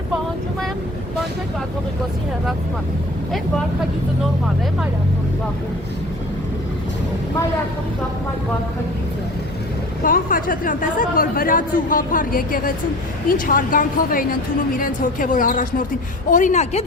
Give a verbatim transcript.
Պահանջում եմ բանջեր կաթողիկոսի հեռացման։ Այդ վարքագիծը նորմալ է, Մարիաթոնի բախում։ Մարիաթոնի բախում այդ վարքագիծը։ Պարոն Խաչատրյան, տեսեք, որ վրաց ուղղափառ եկեղեցում ինչ հարգանքով էին ընդունում իրենց հոգևոր առաջնորդին։ Օրինակ է